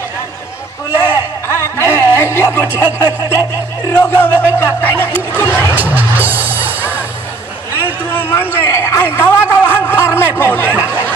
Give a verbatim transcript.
तुले या गोठ्या करते रोगा में का काय ना नहीं तू म्हणजे आई गावा गावा फार्मे पावले